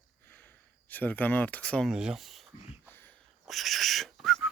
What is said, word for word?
Serkan'ı artık salmayacağım. Kuş kuş kuş.